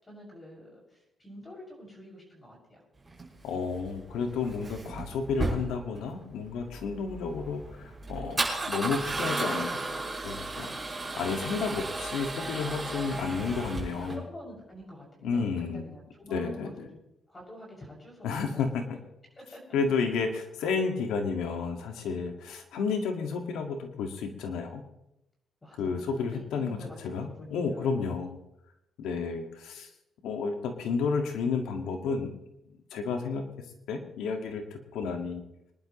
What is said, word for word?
저는 그 빈도를 쪼금 줄이고 싶은 것 같아요. 어 그래도 뭔가 과소비를 한다거나 뭔가 충동적으로 어 너무 필요하지 않고 아예 생각 없이 소비를 하지는 않는 것 그런 같네요. 거는 아닌 것 같아요. 근데 음. 그냥 네네네. 조금 과도하게 자주 소비하는 것 같아요. 그래도 이게 세일 기간이면 사실 합리적인 소비라고도 볼 수 있잖아요. 그 맞아요. 소비를 그게 있는 했다는 것 것 같은 자체가. 어 부분이에요. 그럼요. 네. 어 일단 빈도를 줄이는 방법은 제가 생각했을 때 이야기를 듣고 나니